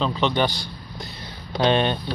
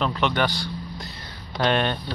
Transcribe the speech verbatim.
Unplug that. Uh,